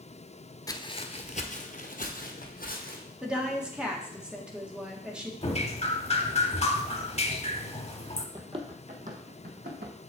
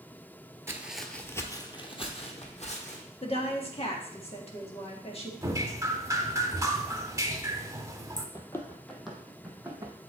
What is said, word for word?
The die is cast, he said to his wife as she...